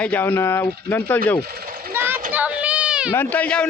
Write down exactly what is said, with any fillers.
जाऊ ना, नंतर जाऊ नंतर जाऊ